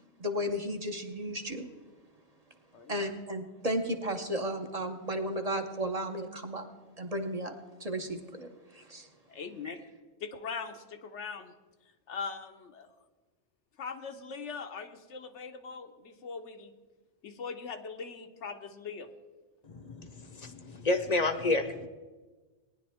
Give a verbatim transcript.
the way that he just used you. And, and thank you, Pastor, um, um, Mighty Woman of God, for allowing me to come up and bringing me up to receive prayer. Amen. Stick around, stick around. Um, Prophetess Leah, are you still available before we, before you had to leave, Prophetess Leah? Yes, ma'am, I'm here.